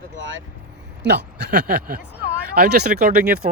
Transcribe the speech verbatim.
Live? No. I'm just recording it for